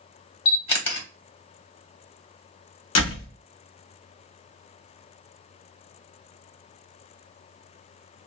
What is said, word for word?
(no speech)